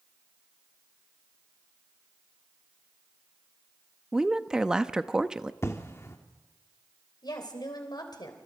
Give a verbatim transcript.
We meant their laughter cordially. Yes, knew and loved him.